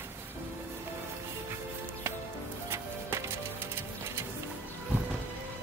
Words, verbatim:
(no speech)